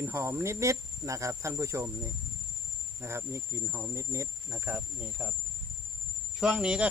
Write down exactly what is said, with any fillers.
กลิ่นหอมนิดๆนะครับท่านผู้ชมนี่นะครับมีกลิ่นหอมนิดๆนะครับนี่ครับช่วงนี้ก็